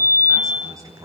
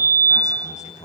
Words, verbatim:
Ask Mister